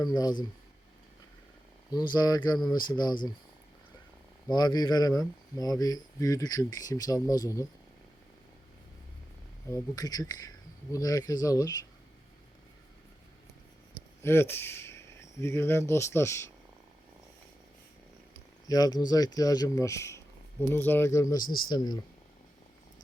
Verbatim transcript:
lazım. Bunun zarar görmemesi lazım. Mavi veremem. Mavi büyüdü çünkü kimse almaz onu. Ama bu küçük. Bunu herkes alır. Evet. İlgilenen dostlar. Yardımınıza ihtiyacım var. Bunun zarar görmesini istemiyorum.